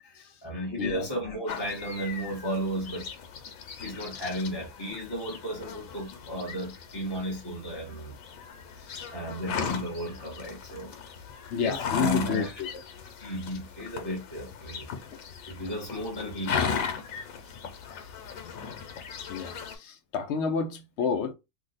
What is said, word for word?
I mean, he deserves Yeah. some more fandom and more followers, but he's not having that. He is the one person who took uh, the team on his shoulder and uh, bring it to the World Cup, right? So Yeah, he's he's a great uh, player. mhm, he's a great player. I mean, he deserves more than he gets. Yeah. Talking about sport,